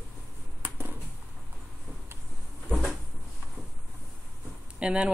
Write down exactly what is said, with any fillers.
And then